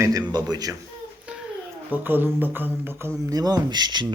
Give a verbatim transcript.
Dedim babacığım. Bakalım bakalım bakalım ne varmış içinde.